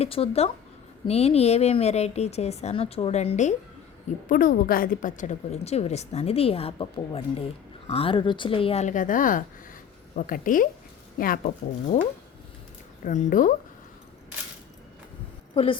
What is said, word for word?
చూద్దాం నేను ఏమేమి వెరైటీ చేశానో చూడండి. ఇప్పుడు ఉగాది పచ్చడి గురించి వివరిస్తాను. ఇది యాప పువ్వు అండి. ఆరు రుచులు వేయాలి కదా. ఒకటి యాప పువ్వు, రెండు పులుసు